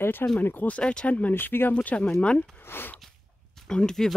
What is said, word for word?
Eltern, meine Großeltern, meine Schwiegermutter, mein Mann. Und wir